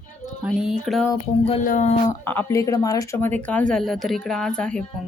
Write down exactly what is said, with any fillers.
आणि इकडं पोंगल आपल्या इकडं महाराष्ट्रामध्ये काल झालं तर इकडं आज आहे पोंगल.